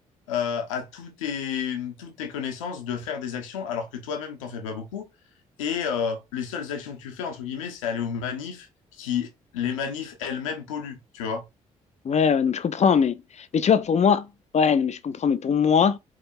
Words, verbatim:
heu, à tous tes toutes tes connaissances de faire des actions alors que toi-même tu en fais pas beaucoup et heu, les seules actions que tu fais entre guillemets, c'est aller aux manifs qui les manifs elles-mêmes polluent, tu vois? Ouais, ouais, non, je comprends, mais mais tu vois, pour moi ouais, non, mais je comprends, mais pour moi